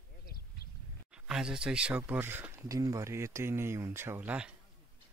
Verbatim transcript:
आज चाहिँ सकभर दिनभरि यतै नै हुन्छ होला।